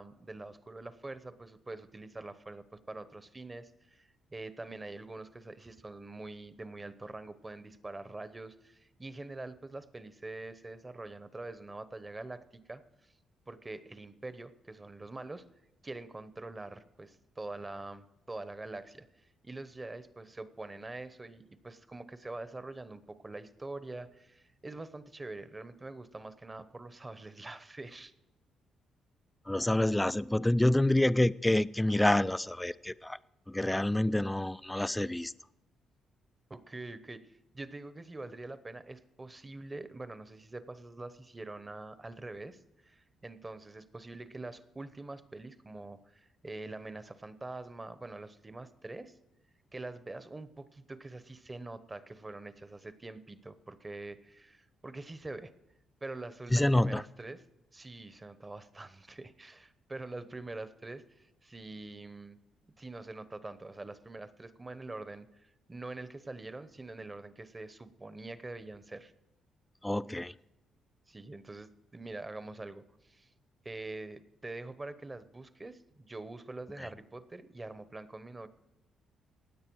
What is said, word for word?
del lado oscuro de la fuerza, pues puedes utilizar la fuerza pues para otros fines. Eh, también hay algunos que sa- si son muy, de muy alto rango pueden disparar rayos. Y en general pues las pelis se, se desarrollan a través de una batalla galáctica porque el Imperio, que son los malos, quieren controlar pues toda la, toda la galaxia. Y los Jedi pues se oponen a eso y, y, pues como que se va desarrollando un poco la historia. Es bastante chévere, realmente me gusta más que nada por los sables láser. Los sables láser, pues te- yo tendría que, que, que mirarlas a ver qué tal, porque realmente no, no las he visto. Ok, ok. Yo te digo que sí valdría la pena. Es posible, bueno, no sé si sepas, esas las hicieron a- al revés. Entonces es posible que las últimas pelis, como eh, La amenaza fantasma, bueno, las últimas tres, que las veas un poquito, que es así se nota que fueron hechas hace tiempito, porque, porque sí se ve. Pero las, Sí las se nota. primeras tres, sí se nota bastante. Pero las primeras tres, sí, sí no se nota tanto. O sea, las primeras tres como en el orden no en el que salieron, sino en el orden que se suponía que debían ser. Ok. Sí, entonces, mira, hagamos algo. Eh, te dejo para que las busques, yo busco las de Ok. Harry Potter y armo plan con mi novio